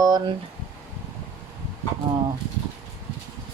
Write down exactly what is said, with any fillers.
Oh.